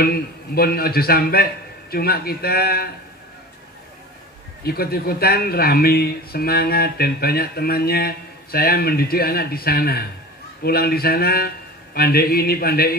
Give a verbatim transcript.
Pun aja sampai cuma kita ikut-ikutan rame, semangat dan banyak temannya. Saya mendidik anak di sana, pulang di sana pandai ini pandai